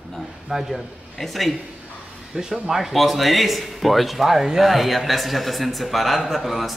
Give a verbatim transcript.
Não. Não adianta. É isso aí. Fechou, marcha. Posso dar início? Pode. Vai, aí a... aí a peça já está sendo separada, tá? Pela nossa